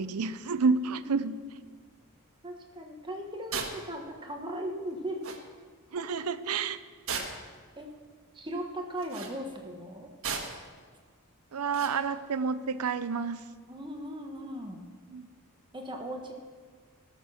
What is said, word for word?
かに大広さんがかわいい。え、拾った貝はどうするの？は洗って持って帰ります。うんうんうん。え、じゃあお家